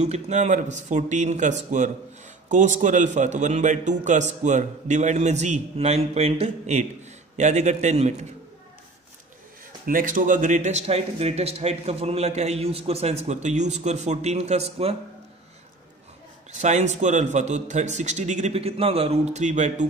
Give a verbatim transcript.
कितना है हमारे पास फोर्टीन का स्क्वायर, को स्क्वायर अल्फा तो वन बाई टू का स्क्वायर डिवाइड में जी नाइन पॉइंट एट, याद आएगा टेन मीटर। नेक्स्ट होगा ग्रेटेस्ट हाइट। ग्रेटेस्ट हाइट का फॉर्मूला क्या है, यू स्क्वायर साइन स्क्वायर, तो यू स्क्वायर फोर्टीन का स्क्वायर साइन स्क्वायर अल्फा तो सिक्सटी डिग्री पे कितना होगा रूट थ्री बाई टू